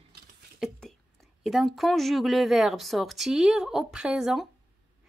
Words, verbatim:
T. Et donc, conjugue le verbe sortir au présent